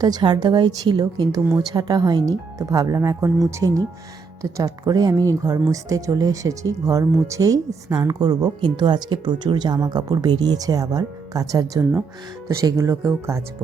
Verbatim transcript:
তো ঝাড় দেওয়াই ছিল, কিন্তু মোছাটা হয়নি, তো ভাবলাম এখন মুছে নিই। তো চট করে আমি ঘর মুছতে চলে এসেছি। ঘর মুছেই স্নান করব, কিন্তু আজকে প্রচুর জামা কাপড় বেরিয়েছে আবার কাচার জন্য, তো সেগুলোকেও কাচবো।